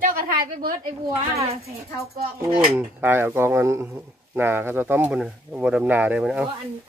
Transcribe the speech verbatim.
เจ้ากระทายไปเบิร์ดไอ้บัวเขากองปูนทายเอากองอันหนาเขาจะต้มปุ่นบัวดำหนาได้มันเอา